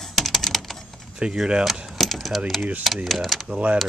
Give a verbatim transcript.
figured out how to use the, uh, the ladder.